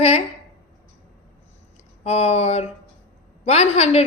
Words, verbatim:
है और one hundred